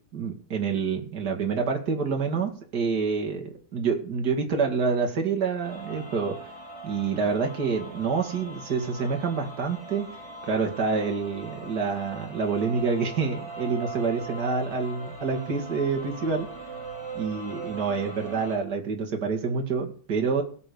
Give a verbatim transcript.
Mm, En el, en la primera parte, por lo menos, eh, yo, yo he visto la, la, la serie y la, el juego. Y la verdad es que no, sí, se, se asemejan bastante. Claro, está el, la, la polémica que Ellie no se parece nada al, al- a la actriz eh, principal. Y, y no, es verdad, la, la actriz no se parece mucho, pero